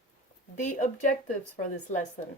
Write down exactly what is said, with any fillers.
The objectives for this lesson.